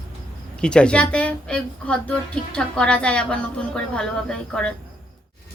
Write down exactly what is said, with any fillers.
কি চাইছেন? যাতে এই ঘরদোর ঠিকঠাক করা যায়, আবার নতুন করে ভালোভাবে করা